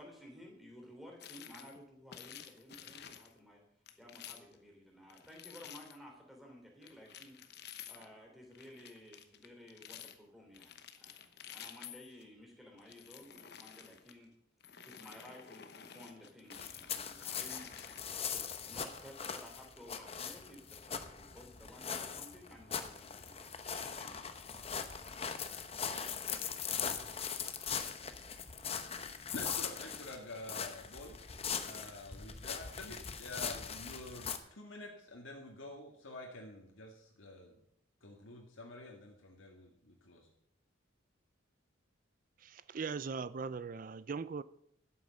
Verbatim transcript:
punishing him, you reward him, معناته هو هينتهي لحد ما يعمل هذا كبير جدا. Thank you very much. أنا أخذت زمن كثير لكن it is really very wonderful room يعني. أنا ما عندي مشكلة مع أي زول، ما عندي لكن it's my right to inform the thing. I have to make it both the one something and minutes and then we go, so I can just uh, conclude summary and then from there we, we close. Yes, uh, brother uh, Jonko.